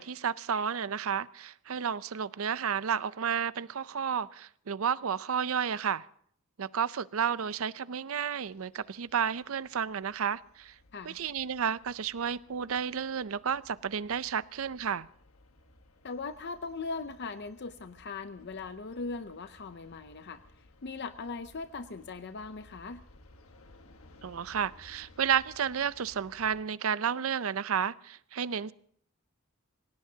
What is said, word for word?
ที่ซับซ้อนอะนะคะให้ลองสรุปเนื้อหาหลักออกมาเป็นข้อๆหรือว่าหัวข้อย่อยอะค่ะแล้วก็ฝึกเล่าโดยใช้คำง่ายๆเหมือนกับอธิบายให้เพื่อนฟังอะนะคะวิธีค่ะนี้นะคะก็จะช่วยพูดได้ลื่นแล้วก็จับประเด็นได้ชัดขึ้นค่ะ แต่ว่าถ้าต้องเลือกนะคะเน้นจุดสำคัญเวลาเล่าเรื่องหรือว่าข่าวใหม่ๆนะคะมีหลักอะไรช่วยตัดสินใจได้บ้างไหมคะอ๋อค่ะเวลาที่จะเลือกจุดสำคัญในการเล่าเรื่องอะนะคะให้เน้น